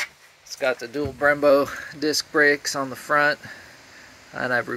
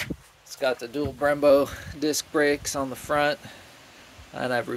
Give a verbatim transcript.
It's got the dual Brembo disc brakes on the front, and I've